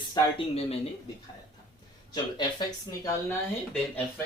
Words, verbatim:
Starting में मैंने दिखाया था। चलो एफ एक्स निकालना है, देन एफ